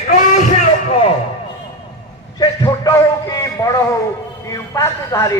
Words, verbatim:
କୌଣସି ଲୋକ ସେ ଛୋଟ ହଉ କି ବଡ ହଉ କି ଉପାଧିଧାରୀ